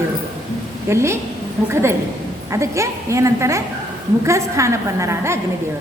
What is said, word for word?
ಎಲ್ಲಿ ಮುಖದಲ್ಲಿ. ಅದಕ್ಕೆ ಏನಂತಾರೆ, ಮುಖಸ್ಥಾನಪನ್ನರಾದ ಅಗ್ನಿದೇವರು.